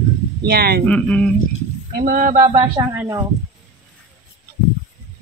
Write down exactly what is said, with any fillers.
Yan. Mm-mm. May mababa siyang ano,